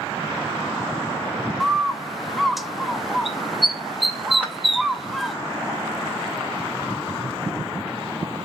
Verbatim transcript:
(no speech)